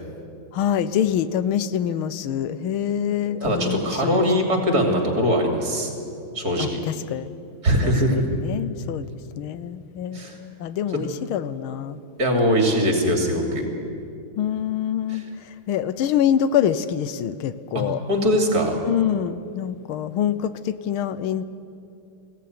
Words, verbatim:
はい、ぜひ試してみます。へえ。ただちょっとカロリー爆弾なところはあります。正あ、直。確かに。確かにね。そうですね。えあ、でもちょっと、美味しいだろうな。いや、もう美味しいですよ、すごく。うーん。え、私もインドカレー好きです、結あ、構。本当ですか？うん。なんか本格的なイン